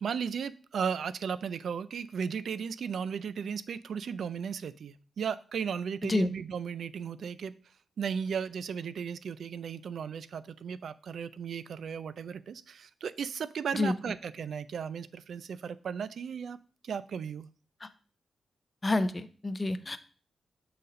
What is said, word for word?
मान लीजिए अ, आजकल आपने देखा होगा कि वेजिटेरियंस की नॉन वेजिटेरियंस पे एक थोड़ी-सी डोमिनेंस रहती है या कई नॉन जी। वेजिटेरियन भी डोमिनेटिंग होते हैं कि नहीं या जैसे वेजिटेरियंस की होती है कि नहीं तुम नॉन-वेज खाते हो, तुम ये पाप कर रहे हो, तुम ये कर रहे हो, व्हाटएवर इट इज़। तो इस सब के बारे में जी। आपका क्या कहना है? क्या मीन्स प्रेफ़रेंस से फ़र्क पड़ना चाहिए या क्या आपका व्यू है? हाँ जी, जी।